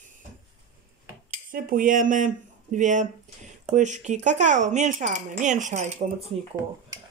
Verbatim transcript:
Sypujemy dwie łyżki kakao. Mieszamy, mieszaj, pomocniku.